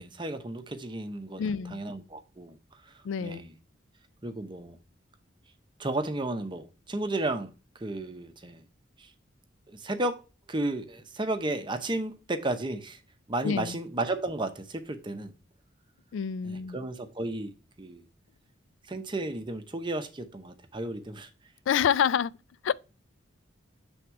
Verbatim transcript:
예 사이가 돈독해지긴 거는 음. 당연한 것 같고 네. 예. 그리고 뭐 저 같은 경우는 뭐 친구들이랑 그 이제 새벽 그 새벽에 아침때까지 많이 네. 마신 마셨던 것 같아요 슬플 때는. 예 음. 그러면서 거의 그 생체 리듬을 초기화시켰던 것 같아요 바이오 리듬을.